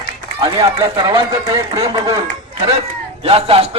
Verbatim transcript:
आणि आपल्या सर्वांचं ते प्रेम बघून खरंच या शास्त्र